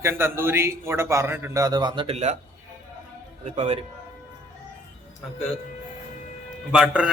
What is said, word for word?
Chicken tandoori കൂടെ പറഞ്ഞിട്ടുണ്ട്, അത് വന്നിട്ടില്ല, അതിപ്പോ വരും. നമുക്ക് ബട്ടർ